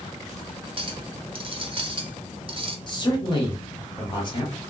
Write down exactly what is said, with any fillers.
Certainly, Compassion.